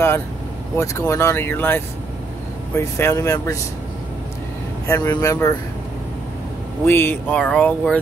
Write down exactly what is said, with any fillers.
God, what's going on in your life or your family members. And remember, we are all worthy.